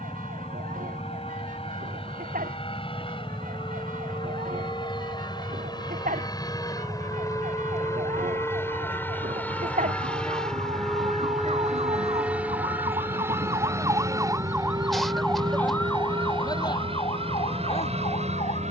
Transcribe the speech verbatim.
(no speech)